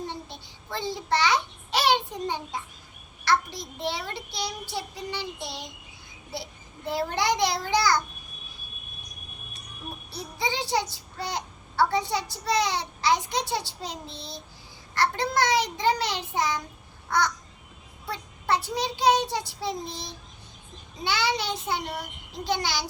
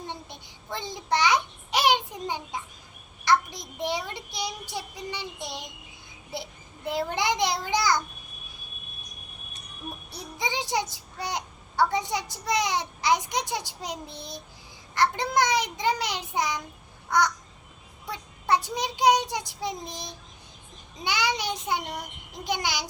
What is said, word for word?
అంటే ఉల్లిపాయ ఏడ్చిందంట. అప్పుడు దేవుడికి ఏం చెప్పిందంటే, దేవుడా దేవుడా ఇద్దరు చచ్చిపోయి ఒకరు చచ్చిపోయారు, ఐస్కే చచ్చిపోయింది. అప్పుడు మా ఇద్దరం ఏడ్సాం. పచ్చిమిరకాయ చచ్చిపోయింది, నేను ఏడ్సాను. ఇంకా నేను